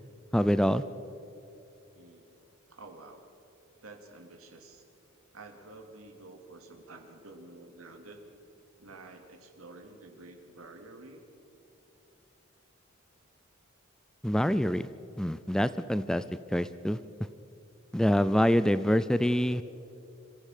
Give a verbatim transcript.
Have it all. Mm. Oh wow, that's ambitious. I'd probably go for something a bit more grounded, like exploring the Great Barrier Reef. Barrier Reef. Hmm, that's a fantastic choice too. The biodiversity